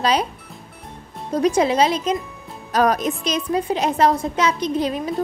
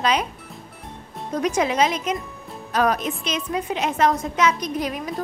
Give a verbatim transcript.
लगाएं तो भी चलेगा, लेकिन इस केस में फिर ऐसा हो सकता है आपकी ग्रेवी में